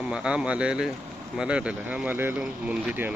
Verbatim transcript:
ആ മലയിൽ മല കണ്ടില്ലേ, ആ മലയിലും മുന്തിരിയാണ്.